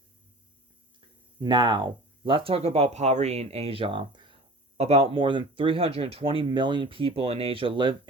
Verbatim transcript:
Now, let's talk about poverty in Asia. About more than three hundred twenty million people in Asia live